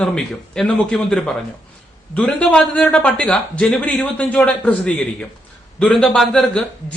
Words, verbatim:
നിർമ്മിക്കും എന്ന് മുഖ്യമന്ത്രി പറഞ്ഞു. ദുരന്തബാധിതരുടെ പട്ടിക ജനുവരി ഇരുപത്തിയഞ്ചോടെ പ്രസിദ്ധീകരിക്കും. ദുരന്തബാധിതർക്ക്